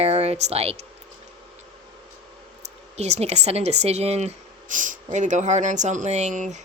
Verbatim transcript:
where it's like you just make a sudden decision, really go hard on something,